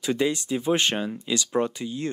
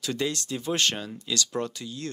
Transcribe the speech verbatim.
Today's devotion is brought to you